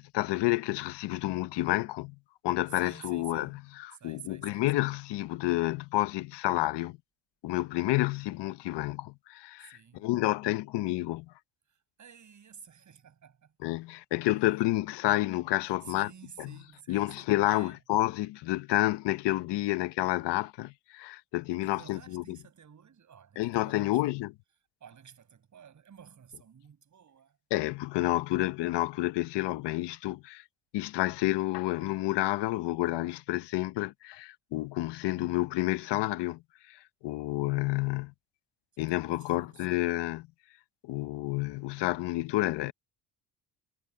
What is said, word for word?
Estás a ver aqueles recibos do multibanco, onde Sim, aparece sim, o, eh, sim. Sei, o, o sei, sei. primeiro recibo de depósito de salário, o meu primeiro recibo multibanco, Sim. ainda o tenho comigo. Ei, eu sei. Né? Aquele papelinho que sai no caixa Sim, automática sim, e sim, onde se sim. vê lá o Olha, depósito de tanto naquele dia, naquela data, portanto, em e guardaste mil novecentos e noventa. isso até hoje? Olha, Ainda o tenho bolas. hoje. Olha que espetacular. É uma recordação muito boa. É, porque eu na altura, na altura pensei logo, bem, isto, isto vai ser o, memorável, eu vou guardar isto para sempre, o, como sendo o meu primeiro salário. O, eh, ainda me Sim, recordo, sim. eh, o, eh, o salário de monitor era